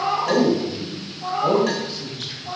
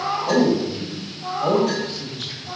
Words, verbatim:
Oh, okay.